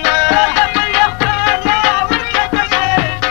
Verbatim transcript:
(no speech)